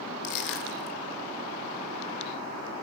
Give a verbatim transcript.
(no speech)